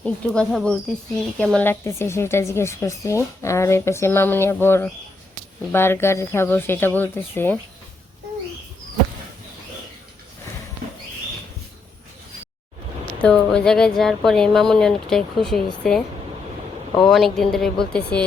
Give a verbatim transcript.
একটু কথা বলতেছি, কেমন লাগতেছে সেটা জিজ্ঞেস করছি। আর এই পাশে মামুনি আবার বার্গার খাবো সেটা বলতেছে। তো ওই জায়গায় যাওয়ার পরে মামুনি অনেকটাই খুশি হয়েছে। ও অনেক দিন ধরে বলতেছে